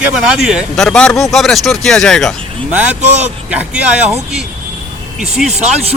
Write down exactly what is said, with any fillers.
के बना दिए। दरबार मूव कब रेस्टोर किया जाएगा? मैं तो कह के आया हूँ कि इसी साल